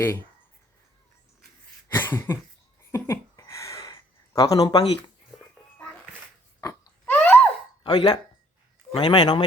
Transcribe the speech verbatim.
ขอขนมปังอีกเอาอีกแล้วไม่ไม่น้องไม่